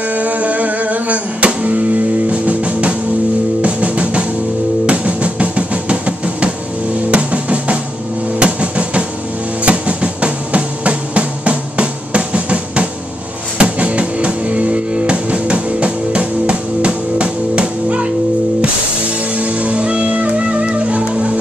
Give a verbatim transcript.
(no speech)